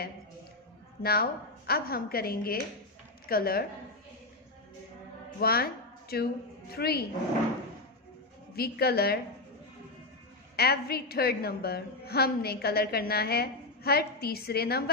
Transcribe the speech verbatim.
Now अब हम करेंगे colour. One two three. We colour every third number. हमने कलर करना है हर तीसरे नंबर